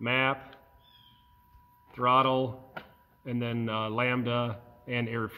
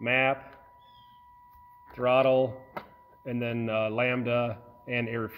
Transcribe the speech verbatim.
map, throttle, and then uh, lambda and air